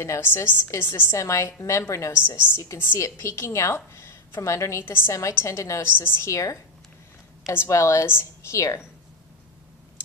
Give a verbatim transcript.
tendinosis is the semimembranosus. You can see it peeking out from underneath the semitendinosus here, as well as here.